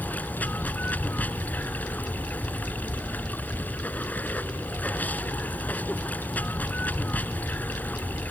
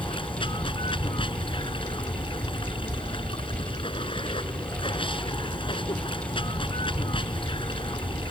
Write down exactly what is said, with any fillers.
(no speech)